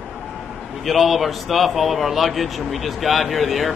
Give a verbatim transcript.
We get all of our stuff, all of our luggage, and we just got here to the airport.